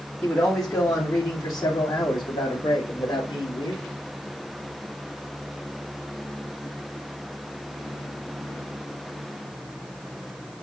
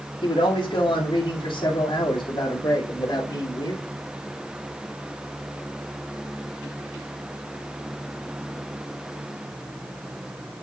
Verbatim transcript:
He would always go on reading for several hours without a break and without being weary.